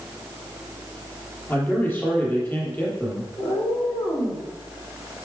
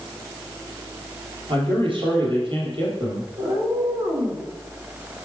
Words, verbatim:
I'm very sorry they can't get them.